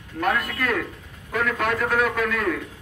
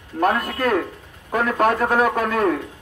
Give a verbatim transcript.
మనిషికి కొన్ని బాధ్యతలు కొన్ని